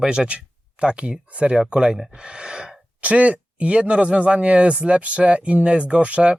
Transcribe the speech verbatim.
obejrzeć taki serial kolejny. Czy jedno rozwiązanie jest lepsze, inne jest gorsze?